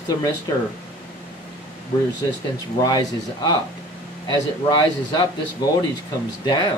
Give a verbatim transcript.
thermistor resistance rises up. As it rises up, this voltage comes down.